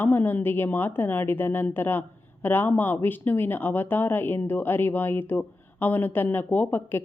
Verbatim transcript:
ರಾಮನೊಂದಿಗೆ ಮಾತನಾಡಿದ ನಂತರ ರಾಮ ವಿಷ್ಣುವಿನ ಅವತಾರ ಎಂದು ಅರಿವಾಯಿತು. ಅವನು ತನ್ನ ಕೋಪಕ್ಕೆ